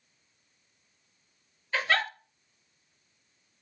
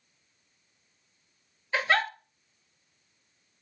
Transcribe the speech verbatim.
(no speech)